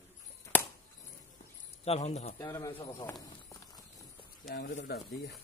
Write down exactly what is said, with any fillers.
ਚੱਲ ਹੁਣ ਦਿਖਾ ਕੈਮਰਾਮੈਨ ਸਾਹਿਬ ਦਿਖਾਓ। कैमरे तक डरती है।